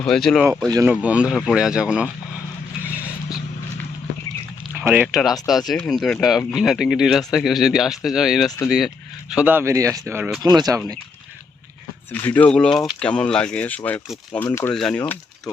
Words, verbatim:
হয়েছিল, ওই জন্য বন্ধ হয়ে পড়ে আছে এখনো। আর একটা রাস্তা আছে, কিন্তু এটা বিনা টিকিটের রাস্তা। কেউ যদি আসতে চাও এই রাস্তা দিয়ে সোজা বেরিয়ে আসতে পারবে, কোনো চাপ নেই। ভিডিওগুলো কেমন লাগে সবাই একটু কমেন্ট করে জানিও। তো